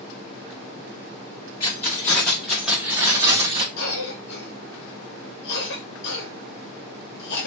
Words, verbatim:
(no speech)